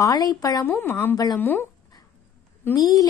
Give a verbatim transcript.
வாழைப்பழமும் மாம்பழமும் meal